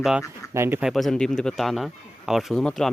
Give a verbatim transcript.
বা ninety five percent ডিম দেবে তা না, আবার শুধুমাত্র